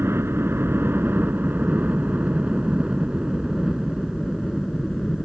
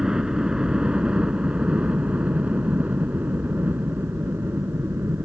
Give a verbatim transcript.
(no speech)